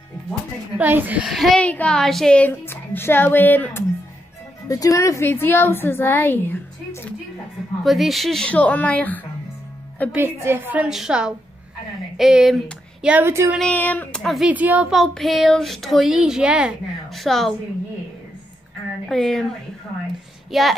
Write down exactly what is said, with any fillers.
Right, hey guys, um, so um, we're doing a video today, but this is sort of like a bit different. So, um, yeah, we're doing um, a video about Pearl's toys, yeah. So, um, yeah.